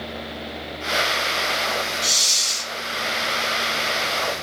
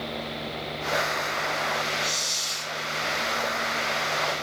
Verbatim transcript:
(no speech)